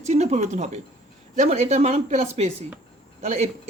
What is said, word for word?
চিহ্ন পরিবর্তন হবে। যেমন এটা মান প্লাস পেয়েছি, তাহলে